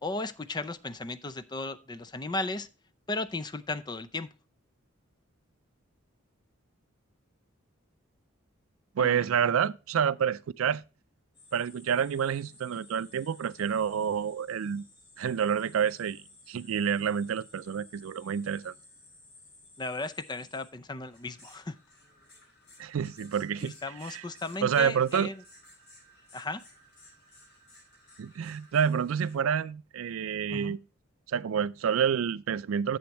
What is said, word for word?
o escuchar los pensamientos de todos de los animales, pero te insultan todo el tiempo. Pues la verdad, o sea, para escuchar, para escuchar animales insultándome todo el tiempo, prefiero el, el dolor de cabeza y, y leer la mente de las personas, que seguro es más interesante. La verdad es que también estaba pensando en lo mismo. Sí, porque estamos justamente... O sea, de pronto... En... Ajá. O sea, de pronto si fueran... Eh, uh-huh. O sea, como solo el pensamiento...